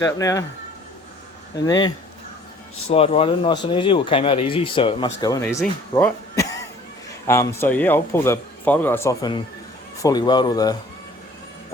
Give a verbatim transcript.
Up now, in there, slide right in nice and easy. Well, it came out easy, so it must go in easy, right? um, so yeah, I'll pull the fiberglass off and fully weld all the